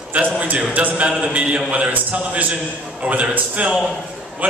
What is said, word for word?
That's what we do. It doesn't matter the medium, whether it's television or whether it's film,